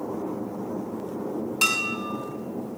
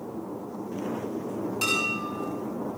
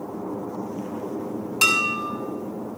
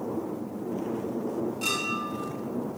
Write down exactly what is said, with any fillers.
(no speech)